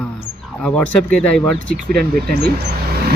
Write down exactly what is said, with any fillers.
ఆ వాట్సాప్కి అయితే ఐ వాంట్ చిక్ ఫీడ్ అని పెట్టండి.